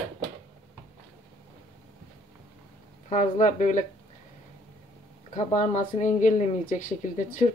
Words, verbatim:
Fazla böyle kabarmasını engellemeyecek şekilde çırp